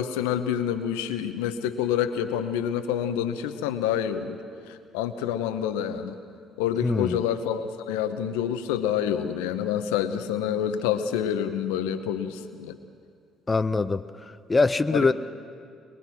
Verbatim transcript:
profesyonel birine, bu işi meslek olarak yapan birine falan danışırsan daha iyi olur. Antrenmanda da yani. Oradaki Hmm. hocalar falan sana yardımcı olursa daha iyi olur. Yani ben sadece sana öyle tavsiye veriyorum, böyle yapabilirsin diye. Anladım. Ya şimdi ben